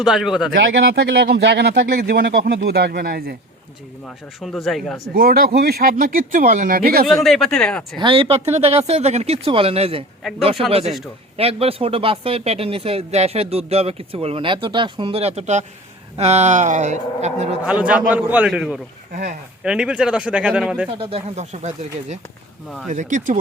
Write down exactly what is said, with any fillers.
দুধ আসবে কোথা থেকে? জায়গা না থাকলে এরকম জায়গা না থাকলে জীবনে কখনো দুধ আসবে না। এই যে জি মাশাআল্লাহ সুন্দর জায়গা আছে। গরুটা খুবই স্বাদ না, কিচ্ছু বলে না। ঠিক আছে, এই পাথে দেখাচ্ছে। হ্যাঁ এই পাথে দেখাচ্ছে, দেখেন কিচ্ছু বলে না। এই যে একদম শান্তশিষ্ট, একবার ছোট বাচ্চা পেটের নিচে দেশে দুধ দেবে, কিচ্ছু বলবে না। এতটা সুন্দর, এতটা আপনার ভালো জাতমান কোয়ালিটির গরু। হ্যাঁ হ্যাঁ, এটা নিবিল চাটা দর্শক দেখা দেন আমাদের। এটা দেখেন দর্শক ভাইদেরকে, যে মাশাআল্লাহ কিচ্ছু